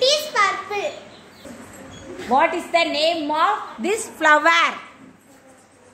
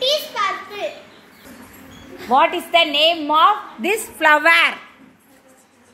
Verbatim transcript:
It is purple. What is the name of this flower?